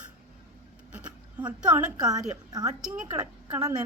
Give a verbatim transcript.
അതാണ് കാര്യം. ആറ്റിങ്ങ കിടക്കണ